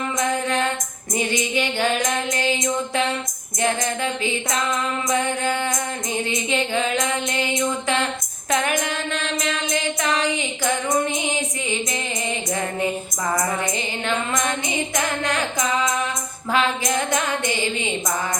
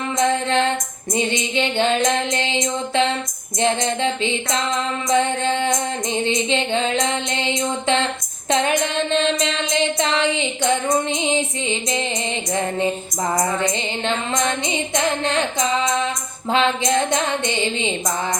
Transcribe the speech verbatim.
ಪೀತಾಂಬರ ನಿರಿಗೆಗಳಲೆಯುತ ಜರದ ಪೀತಾಂಬರ ನಿರಿಗೆಗಳಲೆಯುತ ತರಳನ ಮ್ಯಾಲೆ ತಾಯಿ ಕರುಣಿಸಿ ಬೇಗನೆ ಬಾರೆ ನಮ್ಮ ನಿತನಕ ಭಾಗ್ಯದ ದೇವಿ ಬಾ